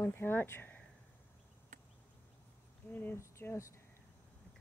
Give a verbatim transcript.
Patch. It is just